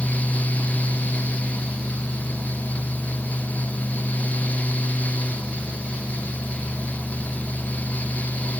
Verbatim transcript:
(no speech)